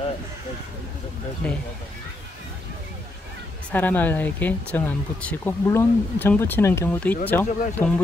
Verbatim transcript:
네. 사람에게 정 안 붙이고, 물론 정 붙이는 경우도 있죠. 동물